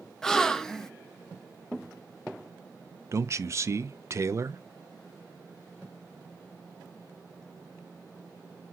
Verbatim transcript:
Don't you see, Taylor?